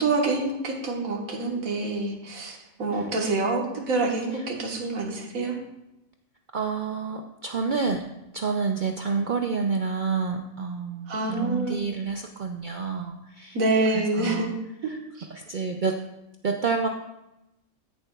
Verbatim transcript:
소소하게 행복했던 것 같긴 한데 어 어떠세요? 특별하게 행복했던 순간 있으세요? 어 저는 저는 이제 장거리 연애랑 어 아. 롱디를 했었거든요. 네. 그래서 어 이제 몇 몇 달 막